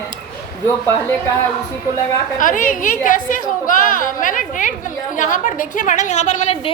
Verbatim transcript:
जो पहले का है उसी को लगा कर। अरे ये कैसे होगा? मैंने डेट यहाँ पर देखिए मैडम, यहाँ पर मैंने